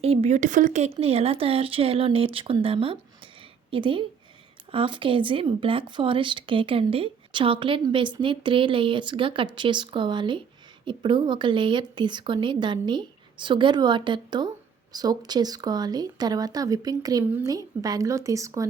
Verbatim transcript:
ఈ బ్యూటిఫుల్ కేక్ని ఎలా తయారు చేయాలో నేర్చుకుందామా? ఇది half KG black forest cake అండి. చాక్లెట్ బేస్ని త్రీ లేయర్స్గా కట్ చేసుకోవాలి. ఇప్పుడు ఒక లేయర్ తీసుకొని దాన్ని షుగర్ వాటర్తో సోక్ చేసుకోవాలి. తర్వాత విప్పింగ్ క్రీమ్ని బ్యాగ్లో తీసుకొని